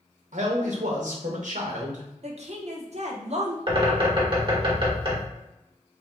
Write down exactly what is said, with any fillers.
I always was from a child. The king is dead long...